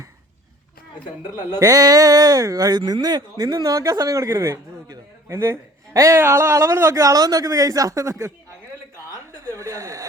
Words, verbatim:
നിന്ന് നിന്ന് നോക്കാൻ സമയം കൊടുക്കരുത്. എന്ത് ഏ അളവ് അളവ് നോക്കുന്നത് അളവ് നോക്കുന്നത് കൈസ് അളവ് നോക്കുന്നത്